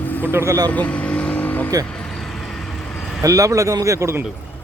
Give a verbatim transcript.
കുട്ടികൾക്ക് എല്ലാവർക്കും ഓക്കെ എല്ലാ പിള്ളേർക്കും നമുക്ക് കേക്ക് കൊടുക്കുന്നുണ്ട്.